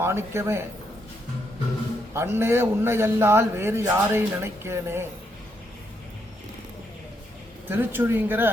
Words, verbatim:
மாணிக்கமே, அன்னே உன்னையல்லால் வேறு யாரை நினைக்கேனே. திருச்சுழிங்கிற